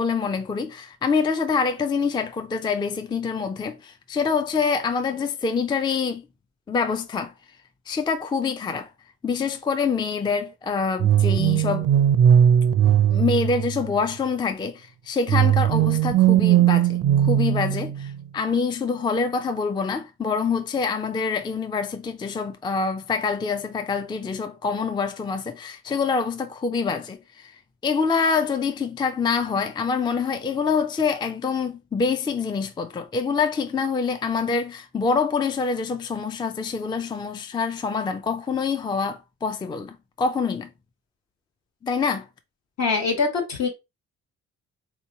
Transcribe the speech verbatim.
বলে মনে করি। আমি এটার সাথে আরেকটা জিনিস অ্যাড করতে চাই বেসিক নিডের মধ্যে, সেটা হচ্ছে আমাদের যে স্যানিটারি ব্যবস্থা সেটা খুবই খারাপ। বিশেষ করে মেয়েদের আহ, যেই সব মেয়েদের যেসব ওয়াশরুম থাকে সেখানকার অবস্থা খুবই বাজে, খুবই বাজে। আমি শুধু হলের কথা বলবো না, বরং হচ্ছে আমাদের ইউনিভার্সিটির যেসব ফ্যাকাল্টি আছে, ফ্যাকাল্টির যেসব কমন ওয়াশরুম আছে সেগুলোর অবস্থা খুবই বাজে। এগুলা যদি ঠিকঠাক না হয়, আমার মনে হয় এগুলা হচ্ছে একদম বেসিক জিনিসপত্র, এগুলা ঠিক না হইলে আমাদের বড় পরিসরে যেসব সমস্যা আছে সেগুলোর সমস্যার সমাধান কখনোই হওয়া পসিবল না, কখনোই না, তাই না? হ্যাঁ, এটা তো ঠিক।